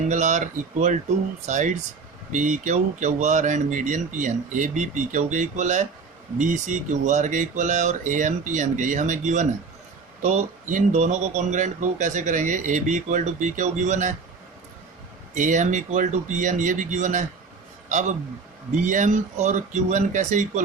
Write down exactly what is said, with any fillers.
angle are equal to sides P Q Q R and median P N। A B P Q के equal है, B C Q R के equal है और A M P N के, ये हमें given है। तो इन दोनों को कॉन्ग्रुएंट प्रूव कैसे करेंगे? A B equal to P Q given है, A M equal to P N ये भी गिवन है। अब B M और Q N कैसे इक्वल